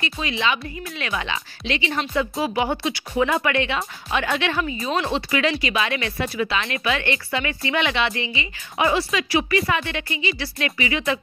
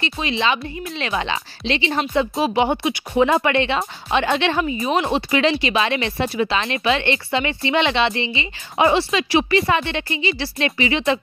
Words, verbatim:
के कोई लाभ नहीं मिलने वाला, लेकिन हम सबको बहुत कुछ खोना पड़ेगा। और अगर हम यौन उत्पीड़न के बारे में सच बताने पर एक समय सीमा लगा देंगे और उस पर चुप्पी साधे रखेंगे, जिसने पीढ़ियों तक